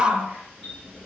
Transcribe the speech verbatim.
(no speech)